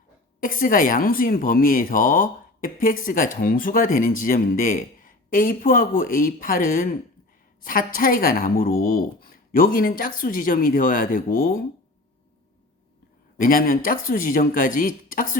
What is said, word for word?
x가 양수인 범위에서 에프엑스가 정수가 되는 지점인데 에이 포하고 에이 팔은 사 차이가 나므로 여기는 짝수 지점이 되어야 되고, 왜냐하면 짝수 지점까지 짝수